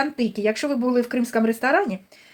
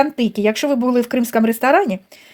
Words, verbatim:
антики. Якщо ви були в кримському ресторані,